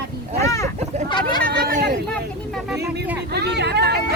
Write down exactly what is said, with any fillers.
Tadi mama lagi makan, ini mama makan.